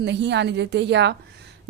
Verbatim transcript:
नहीं आने देते या